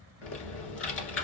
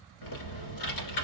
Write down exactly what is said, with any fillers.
(no speech)